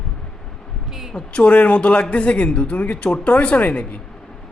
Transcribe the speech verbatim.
চোরের মতো লাগতেছে কিন্তু, তুমি কি চোরটা হয়েছো নাই নাকি?